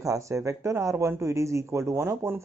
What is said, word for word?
खास है, vector are one two it is equal to one upon